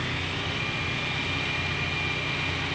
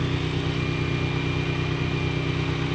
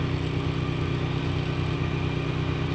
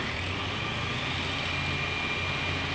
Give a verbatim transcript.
(no speech)